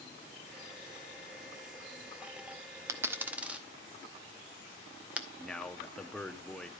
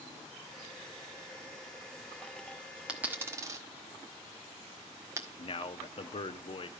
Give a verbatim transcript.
Now let the bird voice